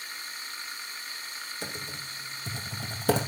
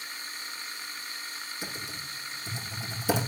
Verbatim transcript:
(no speech)